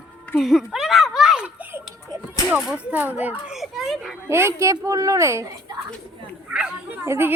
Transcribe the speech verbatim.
কি অবস্থা ওদের! এ কে পড়লো রে এদিকে?